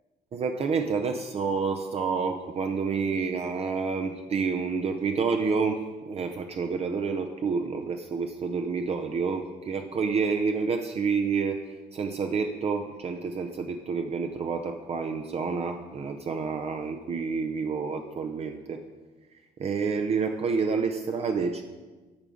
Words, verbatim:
Esattamente, adesso sto occupandomi eh, di un dormitorio, eh, faccio l'operatore notturno presso questo dormitorio che accoglie i ragazzi eh, senza tetto, gente senza tetto che viene trovata qua in zona, nella zona in cui vivo attualmente, e li raccoglie dalle strade.